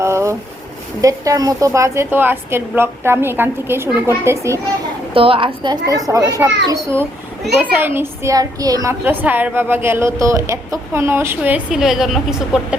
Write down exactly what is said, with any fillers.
দেড়টার মতো বাজে। তো আজকের ব্লগটা আমি এখান থেকেই শুরু করতেছি। তো আস্তে আস্তে সব কিছু গোছাই নিচ্ছি আর কি। এইমাত্র স্যার বাবা গেল, তো এতক্ষণও শুয়েছিল, এজন্য কিছু করতে